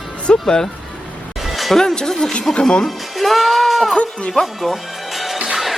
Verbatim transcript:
Super. Lencia, to jest jakiś Pokémon? No! Okrutny, bab go.